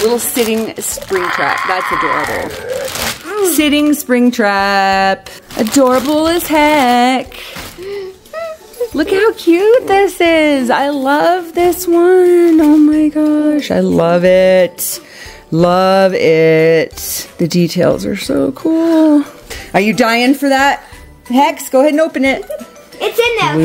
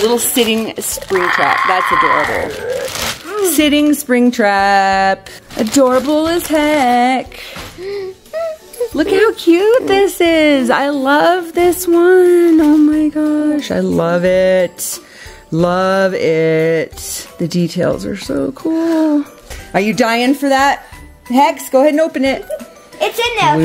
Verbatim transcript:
Little sitting spring trap. That's adorable. Sitting spring trap. Adorable as heck. Look how cute this is. I love this one. Oh my gosh. I love it. Love it. The details are so cool. Are you dying for that? Hex, go ahead and open it. It's in there.